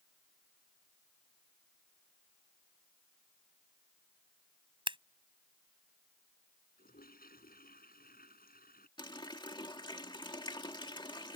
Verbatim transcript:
(no speech)